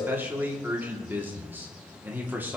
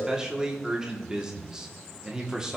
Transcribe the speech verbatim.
especially urgent business, and he foresaw